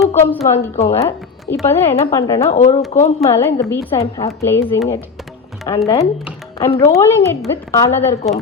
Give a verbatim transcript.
Two Gomez வாங்கிக்கோங்க. இப்போ வந்து நான் என்ன பண்ணுறேன்னா ஒரு கோம்ப் மேலே இந்த beads I am have placing it and then I am rolling it with another comb.